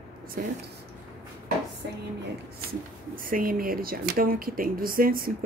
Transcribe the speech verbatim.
certo? cem mililitros de água. Então, aqui tem duzentos e cinquenta